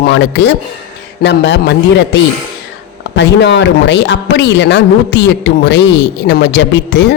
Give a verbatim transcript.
மானுக்கு நம்ம மந்திரத்தை பதினாறு முறை அப்படி இல்லைன்னா நூற்றி எட்டு முறை நம்ம ஜபித்து